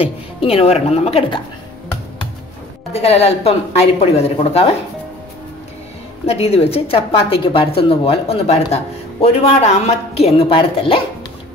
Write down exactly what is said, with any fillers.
ഇങ്ങനെ ഒരെണ്ണം നമുക്ക് എടുക്കാം. അത് കലൽ അല്പം അരിപ്പൊടി വതറി കൊടുക്കാവേ. എന്നിട്ട് ഇത് വെച്ച് ചപ്പാത്തിക്ക് പരത്തുന്ന പോലെ ഒന്ന് പരത്താം. ഒരുപാട് അമക്കി അങ്ങ് പരത്തല്ലേ.